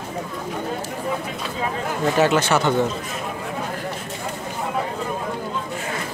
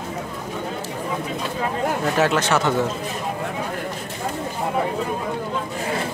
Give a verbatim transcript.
এটা এক লাখ সাত হাজার।